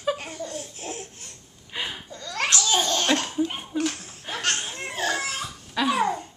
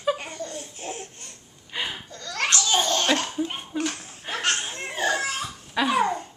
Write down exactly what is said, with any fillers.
(no speech)